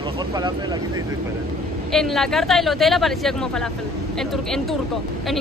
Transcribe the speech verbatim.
A lo mejor falafel aquí te dice diferente. En la carta del hotel aparecía como falafel, en, tur en turco. En